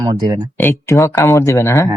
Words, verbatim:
কামড় দিবে না, একটুও কামড় দিবে না। হ্যাঁ।